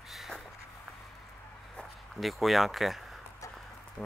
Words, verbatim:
di cui anche